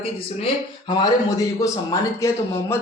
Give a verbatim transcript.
कि जिसने हमारे मोदी जी को सम्मानित किया। तो मोहम्मद